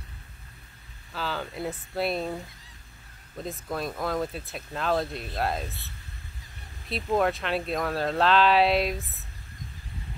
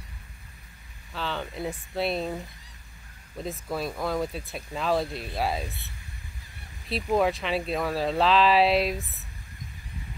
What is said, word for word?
um, and explain what is going on with the technology, you guys. People are trying to get on their lives.